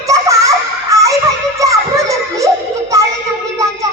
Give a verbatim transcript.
आई बहिणीची आबरू लुटली तर त्यावेळी तुम्ही त्यांच्या